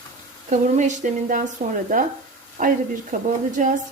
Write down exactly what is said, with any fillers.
Kavurma işleminden sonra da ayrı bir kaba alacağız.